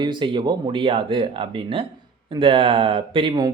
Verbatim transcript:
பதிவு செய்யவோ முடியாது அப்படின்னு இந்த பிரிவு